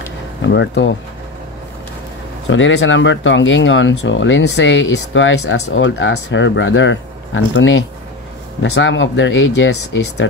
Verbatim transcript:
Number two. So diri sa number two ang gingon, so Lindsay is twice as old as her brother Anthony. The sum of their ages is